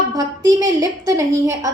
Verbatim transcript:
भक्ति में लिप्त नहीं है,